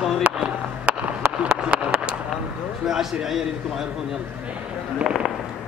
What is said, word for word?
شوي عشري عيالي انكم عيرفون يلا